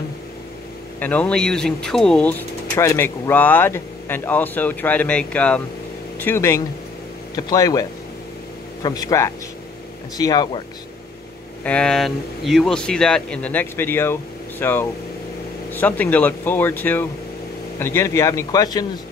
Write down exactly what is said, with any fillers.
and only using tools to try to make rod and also try to make um, tubing to play with from scratch and see how it works. And you will see that in the next video, so something to look forward to. And again, if you have any questions,